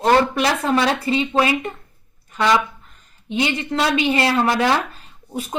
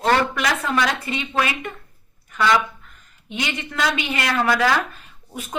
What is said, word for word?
और प्लस हमारा three point half, ये जितना भी है हमारा उसको